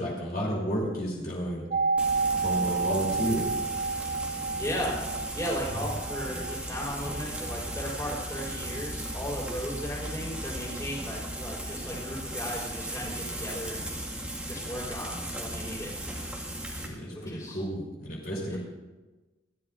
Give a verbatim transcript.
Like a lot of work gets done from the volunteers. Yeah, yeah, like all for the town I'm living in, for like the better part of thirty years, all the roads and everything, they're maintained by like just like a group of guys who just kind of get together and just work on it when they need it. It's pretty cool and investing.